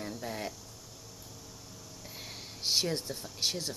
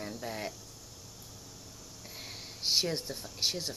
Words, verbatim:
but she was the she was a